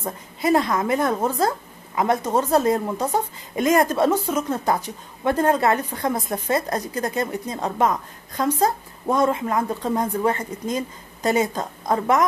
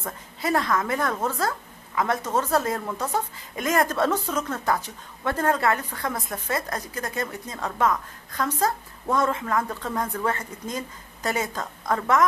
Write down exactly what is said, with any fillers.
هنا هعملها الغرزه، عملت غرزه اللي هي المنتصف اللي هي هتبقى نص الركن بتاعتي، وبعدين هرجع الف خمس لفات ادي كده كام اتنين اربعة خمسة، وهروح من عند القمه هنزل واحد اتنين تلاتة اربعة